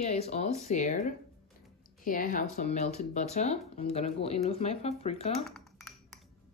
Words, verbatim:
Here is all seared. Here I have some melted butter. I'm gonna go in with my paprika.